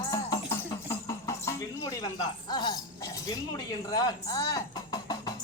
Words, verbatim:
வெண்முடி வந்தார். வெண்முடி என்றால்